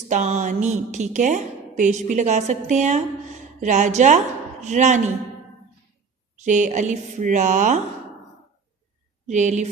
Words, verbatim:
स्थानी, ठीक है, पेश भी लगा सकते हैं आप। राजा रानी, रे अलिफ रा, रे अलिफ